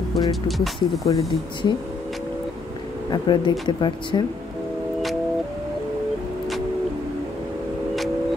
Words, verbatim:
উপরেরটুকু seal করে দিচ্ছি। আপনারা দেখতে পাচ্ছেন।